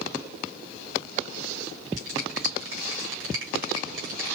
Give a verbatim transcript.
(no speech)